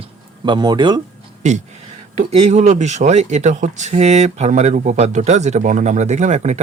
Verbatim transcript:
বা module P. তো এই হলো বিষয়, এটা হচ্ছে ফার্মারের উপপাদ্যটা যেটা বর্ণনা আমরা দেখলাম। এখন এটা